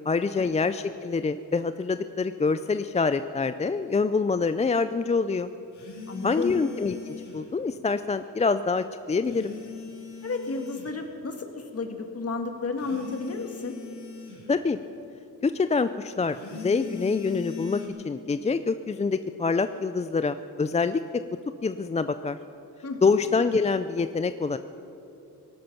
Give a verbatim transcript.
Ayrıca yer şekilleri ve hatırladıkları görsel işaretler de yön bulmalarına yardımcı oluyor. Hangi Anladım. yöntemi ilginç buldun? İstersen biraz daha açıklayabilirim. Evet, yıldızları nasıl pusula gibi kullandıklarını anlatabilir misin? Tabii. Göç eden kuşlar kuzey-güney yönünü bulmak için gece gökyüzündeki parlak yıldızlara, özellikle kutup yıldızına bakar. Hı hı. Doğuştan gelen bir yetenek olarak